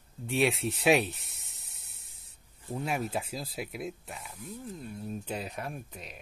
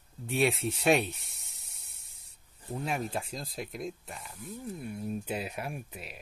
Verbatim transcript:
dieciséis. Una habitación secreta. Mm, interesante.